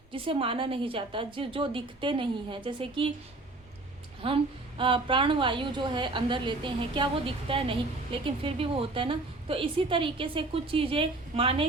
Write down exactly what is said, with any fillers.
जिसे माना नहीं जाता, जो जो दिखते नहीं हैं। जैसे कि हम प्राणवायु जो है अंदर लेते हैं, क्या वो दिखता है? नहीं, लेकिन फिर भी वो होता है ना। तो इसी तरीके से कुछ चीज़ें माने